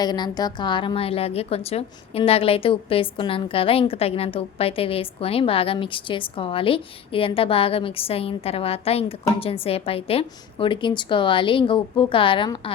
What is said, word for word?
తగినంత కారం అలాగే కొంచెం ఇందాకలైతే ఉప్పు వేసుకున్నాను కదా, ఇంకా తగినంత ఉప్పు అయితే వేసుకొని బాగా మిక్స్ చేసుకోవాలి. ఇదంతా బాగా మిక్స్ అయిన తర్వాత ఇంకా కొంచెం సేపు అయితే ఉడికించుకోవాలి. ఇంకా ఉప్పు కారం